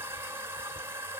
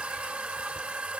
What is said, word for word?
(no speech)